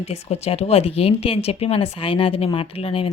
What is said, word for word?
తీసుకొచ్చారు. అది ఏంటి అని చెప్పి మన సాయినాథుని మాటల్లోనే